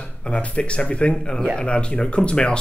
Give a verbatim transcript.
and I'd fix everything, and, yeah. and I'd, you know, come to my house